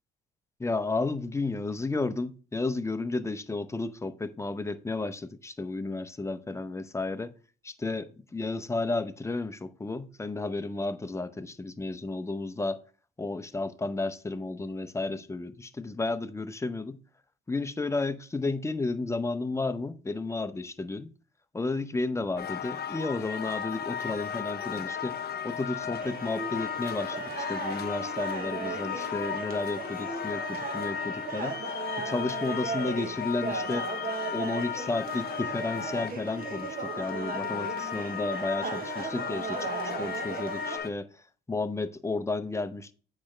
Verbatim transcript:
Ya abi bugün Yağız'ı gördüm. Yağız'ı görünce de işte oturduk sohbet muhabbet etmeye başladık işte bu üniversiteden falan vesaire. İşte Yağız hala bitirememiş okulu. Senin de haberin vardır zaten işte biz mezun olduğumuzda o işte alttan derslerim olduğunu vesaire söylüyordu. İşte biz bayağıdır görüşemiyorduk. Bugün işte öyle ayaküstü denk gelince dedim zamanın var mı? Benim vardı işte dün. O da dedi ki benim de var dedi. İyi o zaman abi dedik oturalım falan filan işte. Oturduk sohbet muhabbet etmeye başladık işte bu üniversite anılarımızdan işte neler yapıyorduk, şunu yapıyorduk, bunu yapıyorduk falan. Bu çalışma odasında geçirilen işte on on iki saatlik diferansiyel falan konuştuk. Yani matematik sınavında bayağı çalışmıştık ya işte çıkmış konuşuyorduk işte Muhammed oradan gelmiş